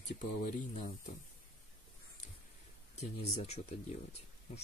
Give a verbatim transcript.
типа аварийно, там, тебе нельзя что-то делать.